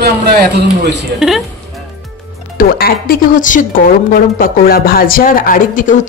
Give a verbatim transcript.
আমরা এতদিন রয়েছি। তো একদিকে হচ্ছে গরম গরম পকোড়া ভাজা আর আরেকদিকে হচ্ছে